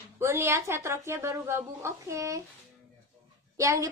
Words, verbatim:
Bun lihat setroknya baru gabung, oke. Okay. Yang di